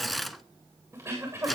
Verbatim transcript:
(no speech)